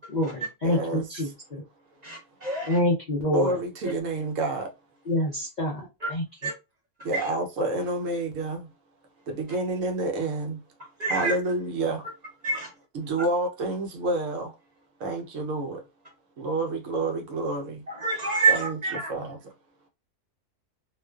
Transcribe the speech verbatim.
Lord. Thank you, Yes. Jesus. Thank you, Lord. Glory to your name, God. Yes, God. Thank you. You're Alpha and Omega, the beginning and the end. Hallelujah. You do all things well. Thank you, Lord. Glory, glory, glory. Thank you, Father.